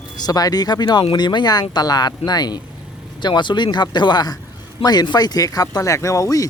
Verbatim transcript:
สบายดีครับพี่น้องวันนี้มายางตลาดในจังหวัดสุรินทร์ครับแต่ว่ามาเห็นไฟเทคครับตอนแรกเนี่ยว่าอุ้ย